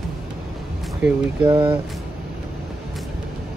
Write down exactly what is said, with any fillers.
Okay, we got